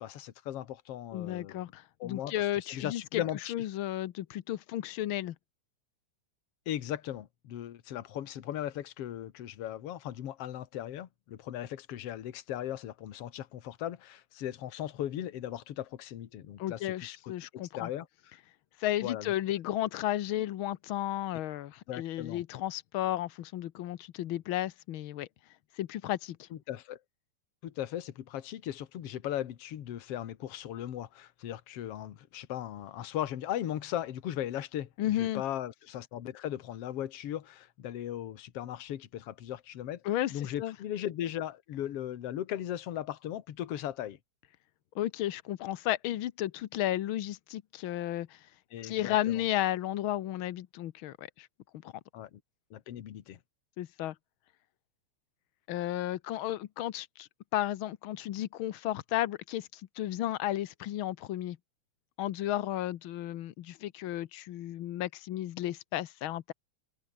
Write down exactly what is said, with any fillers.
Bah, ça, c'est très important, heu, D'accord, pour donc moi parce que heu, c'est tu déjà vises quelque suffisamment petit. chose, heu, de plutôt fonctionnel? Exactement, de c'est la prem c'est le premier réflexe que que je vais avoir, enfin, du moins à l'intérieur. Le premier réflexe que j'ai à l'extérieur, c'est-à-dire pour me sentir confortable, c'est d'être en centre-ville et d'avoir tout à proximité. Donc là, OK, c'est plus je côté je comprends. extérieur. Ça Voilà évite, heu, donc les heu grands trajets lointains, heu et les Exactement. transports en fonction de comment tu te déplaces, mais ouais, c'est plus pratique. Tout à fait. Tout à fait, c'est plus pratique et surtout que j'ai pas l'habitude de faire mes courses sur le mois. C'est-à-dire qu'un je sais pas, un un soir, je vais me dire: «Ah, il manque ça» et du coup, je vais aller l'acheter. Mmh Je vais mh. pas ça ça m'embêterait de prendre la voiture, d'aller au supermarché qui peut être à plusieurs kilomètres. Ouais, c'est Donc je vais ça. privilégier déjà le le la localisation de l'appartement plutôt que sa taille. OK, je comprends. Ça évite toute la logistique, heu, qui est Exactement. ramenée à l'endroit où on habite, donc heu, ouais, je peux comprendre. Ouais, la pénibilité. C'est ça. Heu, quand, heu, quand tu t par exemple, quand tu dis confortable, qu'est-ce qui te vient à l'esprit en premier? En dehors, heu, de, mmh, du fait que tu maximises l'espace à l'intérieur.